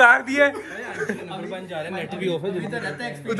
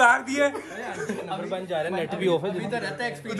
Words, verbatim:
दिए नेट भी ऑफ है।